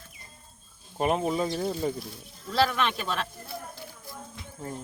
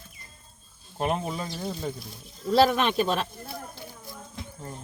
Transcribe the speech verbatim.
குழம்பு உள்ள இருக்குது இல்லை இருக்குது உள்ளார தான் வைக்க போகிறேன்.